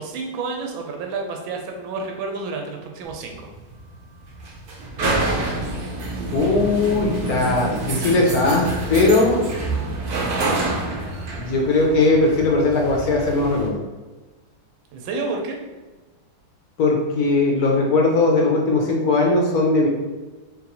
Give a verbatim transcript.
cinco años o perder la capacidad de hacer nuevos recuerdos durante los próximos cinco. Puta, difícil esa, pero yo creo que prefiero perder la capacidad de hacer nuevos recuerdos. ¿En serio? ¿Por qué? Porque los recuerdos de los últimos cinco años son de